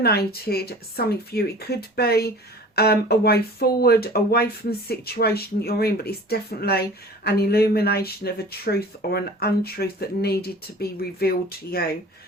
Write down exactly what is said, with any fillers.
something for you. It could be um, a way forward, away from the situation you're in, but it's definitely an illumination of a truth or an untruth that needed to be revealed to you.